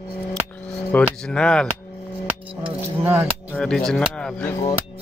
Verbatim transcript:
Original. Original. Original.